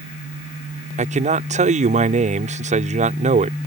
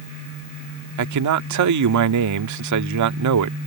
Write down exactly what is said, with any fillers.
I cannot tell you my name since I do not know it.